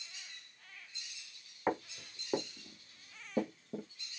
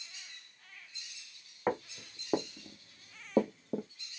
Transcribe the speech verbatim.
(no speech)